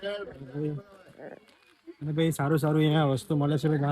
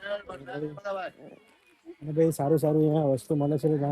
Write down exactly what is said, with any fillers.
ભાઈ સારું સારું અહીંયા વસ્તુ મળે છે.